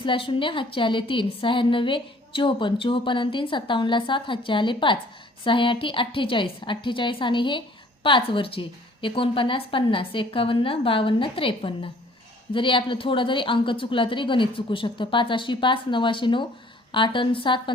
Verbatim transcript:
ला शून्य हातचे आले तीन, सहाण्णवे चोपन्न, चोपन्न आणि तीन सत्तावन्नला सात, हातचे आले पाच, सहा आठी अठ्ठेचाळीस, अठ्ठेचाळीस आणि हे पाच वरचे एकोणपन्नास पन्नास, एक्कावन्न बावन्न त्रेपन्न. जरी आपलं थोडा जरी अंक चुकला तरी गणित चुकू शकतं. पाच अशी पाच, नऊ अशी नऊ, आठ आणि सात